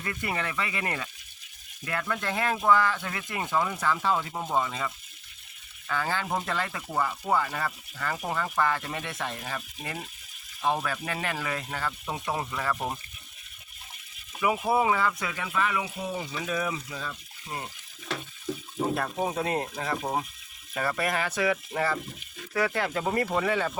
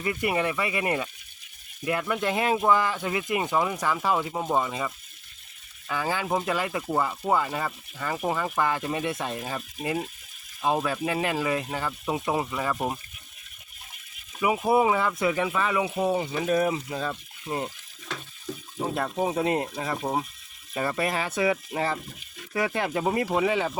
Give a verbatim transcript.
สวิตชิ่งอะไรไฟแค่นี้แหละแดดมันจะแห้งกว่าสวิตชิ่งสองถึงสามเท่าที่ผมบอกนะครับอ่างานผมจะไล่ตะกั่วขั้วนะครับหางกงหางปลาจะไม่ได้ใส่นะครับเน้นเอาแบบแน่นๆเลยนะครับตรงๆนะครับผมลงโค้งนะครับเสิร์ฟกันฟ้าลงโค้งเหมือนเดิมนะครับนี่ลงจากโค้งตัวนี้นะครับผมแต่ก็ไปหาเสิร์ฟนะครับเสิร์ฟแทบจะไม่มีผลเลยแหละ